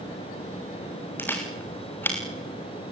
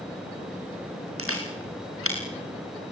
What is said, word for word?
(no speech)